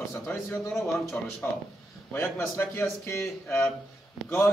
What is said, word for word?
فرصت‌های زیاد داره و هم چالش‌ها. و یک مسلکی است که گاه